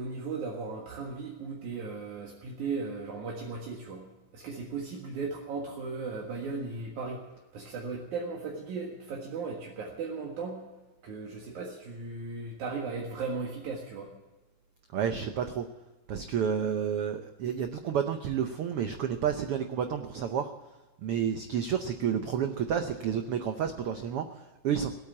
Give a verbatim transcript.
Au niveau d'avoir un train de vie où tu es euh, splitté euh, genre moitié-moitié, tu vois. Est-ce que c'est possible d'être entre euh, Bayonne et Paris? Parce que ça doit être tellement fatigué, fatigant et tu perds tellement de temps que je sais pas si tu arrives à être vraiment efficace, tu vois. Ouais, je sais pas trop. Parce que il euh, y, y a d'autres combattants qui le font, mais je connais pas assez bien les combattants pour savoir. Mais ce qui est sûr, c'est que le problème que tu as, c'est que les autres mecs en face, potentiellement, eux, ils sont